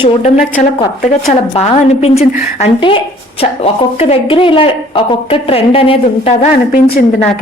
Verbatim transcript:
చూడడం నాకు చాలా కొత్తగా చాలా బాగా అనిపించింది. అంటే ఒక్కొక్క దగ్గర ఇలా ఒక్కొక్క ట్రెండ్ అనేది ఉంటుందా అనిపించింది నాకు.